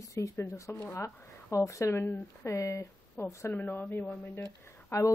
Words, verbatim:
teaspoons or something like that of cinnamon, uh, of cinnamon or whatever you want me to do. I will